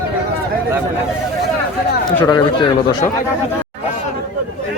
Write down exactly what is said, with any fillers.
তিনশো টাকা বিক্রি হলো দর্শক।